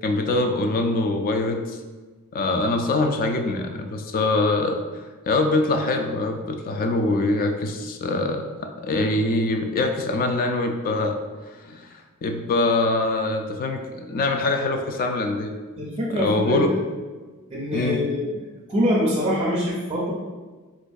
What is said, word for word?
كان بيدرب اورلاندو بايرتس. آه انا الصراحه مش عاجبني يعني، بس آه يا رب يطلع حلو، يا رب يطلع حلو ويعكس آه ي- يعكس املنا يعني، ويبقى يبقى انت فاهم، نعمل حاجه حلوه في كاس العالم للانديه. الفكره في آه، وبقول ان مم. كولر بصراحه مشي في فتره